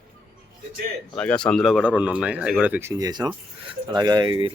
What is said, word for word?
అలాగే సందులో కూడా రెండు ఉన్నాయి, అవి కూడా ఫిక్సింగ్ చేసాం. అలాగే